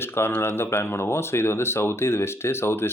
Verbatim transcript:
கார்னர்லேருந்து plan பண்ணுவோம். So இது வந்து சவுத்து, இது வெஸ்ட்டு, சவுத் வெஸ்ட்